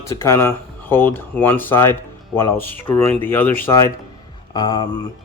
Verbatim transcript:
to kind of hold one side while I was screwing the other side. Um,